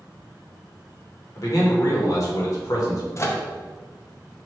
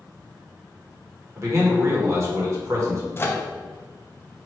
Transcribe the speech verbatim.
I began to realize what its presence meant.